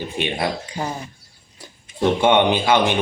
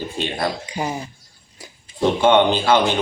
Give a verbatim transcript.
สิบสี่นะครับค่ะสูตรก็มีเข้ามี